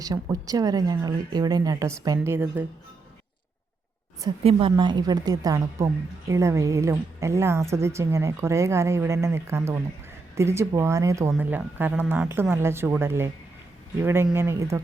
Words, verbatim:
ശേഷം ഉച്ചവരെ ഞങ്ങൾ ഇവിടെ കേട്ടോ സ്പെൻഡ് ചെയ്തത്. സത്യം പറഞ്ഞാൽ ഇവിടുത്തെ തണുപ്പും ഇളവെയിലും എല്ലാം ആസ്വദിച്ചിങ്ങനെ കുറേ കാലം ഇവിടെ തന്നെ നിൽക്കാൻ തോന്നും. തിരിച്ചു പോകാനേ തോന്നില്ല, കാരണം നാട്ടിൽ നല്ല ചൂടല്ലേ. ഇവിടെ ഇങ്ങനെ ഇതൊക്കെ